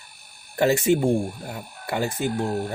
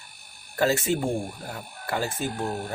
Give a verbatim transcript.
Galaxy Blue นะครับ Galaxy Blue